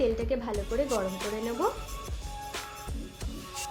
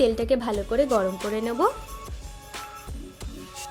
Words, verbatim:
তেলটাকে ভালো করে গরম করে নেব।